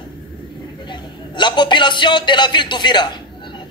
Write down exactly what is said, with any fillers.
La population de la ville d'Uvira